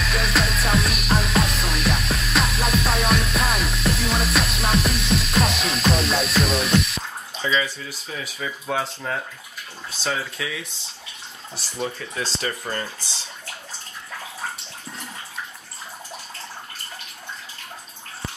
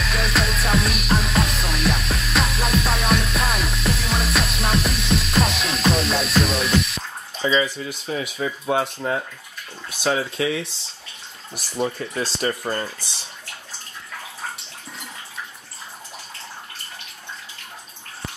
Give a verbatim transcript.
Girls better tell me I'm awesome, yeah. Hot like fire on the pan. If you wanna touch my beat, use caution. Cold like zero. Alright guys, we just finished vapor blasting that side of the case. Just look at this difference.